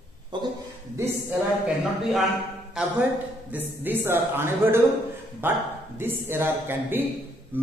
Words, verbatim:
Okay, this error cannot be avoided. This these are unavoidable, but this error can be